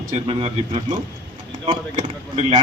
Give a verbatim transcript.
chairman గారు చెప్పినట్లు నిజామాబాద్ దగ్గర ఉన్నటువంటి